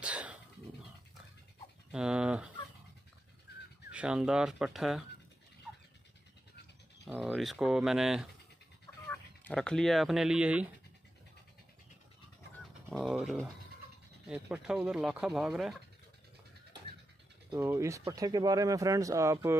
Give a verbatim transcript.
शानदार पट्ठा है और इसको मैंने रख लिया है अपने लिए ही। और एक पट्ठा उधर लाखा भाग रहा है। तो इस पट्ठे के बारे में फ्रेंड्स आप